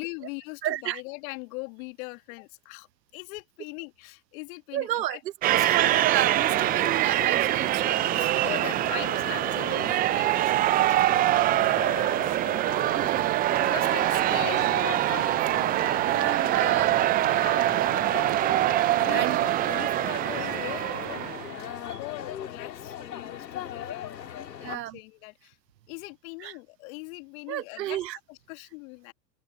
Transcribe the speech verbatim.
We, we used to buy that and go beat our friends. Ah, Is it paining? Is it paining? No, this was for uh, mistaking uh, life insurance for the time snaps and all that. It was like scary. And uh, and uh, yes, we used to be uh, not Yeah. saying that. Is it paining? Is it paining? Uh, That's the first question we will